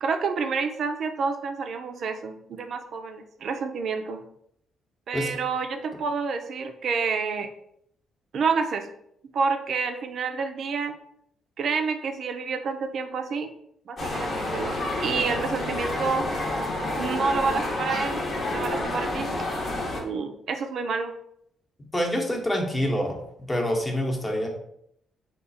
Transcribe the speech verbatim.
Creo que en primera instancia todos pensaríamos eso, de más jóvenes, resentimiento. Pero pues, yo te puedo decir que no hagas eso, porque al final del día, créeme que si él vivió tanto tiempo así, va a ser así. Y el resentimiento no lo va a lastimar a él, lo va a lastimar a ti. Y eso es muy malo. Pues yo estoy tranquilo, pero sí me gustaría.